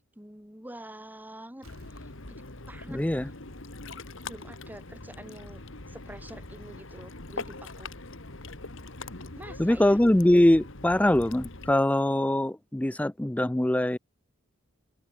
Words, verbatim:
Banget, gede banget. Iya. Belum ada kerjaan yang se-pressure ini gitu loh di hidup aku. Masa Tapi kalau iya? aku lebih parah loh, Mas. Kalau di saat udah mulai